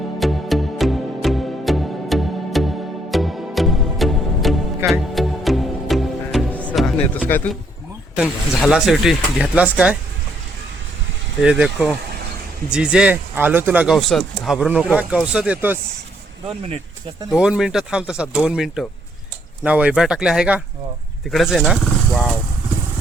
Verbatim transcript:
काय येतोस काय तू? झाला शेवटी घेतलास काय? हे देखो जीजे आलो तुला गवसत, घाबरू नको. गवसत येतोस. दोन मिनिट दोन मिनिटं थांब. तसा दोन मिनिटं ना वैभ्या टाकले आहे का? तिकडेच आहे ना. वाव